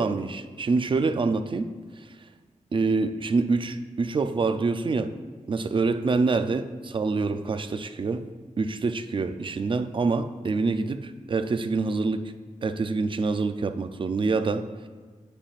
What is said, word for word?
Tamammış. Şimdi şöyle anlatayım. Ee, şimdi üç of var diyorsun ya. Mesela öğretmenler de sallıyorum kaçta çıkıyor? üçte çıkıyor işinden ama evine gidip ertesi gün hazırlık, ertesi gün için hazırlık yapmak zorunda ya da